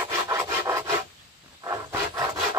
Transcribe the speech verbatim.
(no speech)